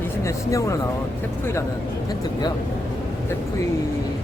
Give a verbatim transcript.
이십 년 신형으로 나온 테프이라는 텐트고요. 테프이